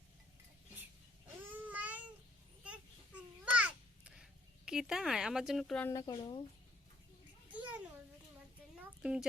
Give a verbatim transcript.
কি তাই? আমার জন্য একটু রান্না করো। তুমি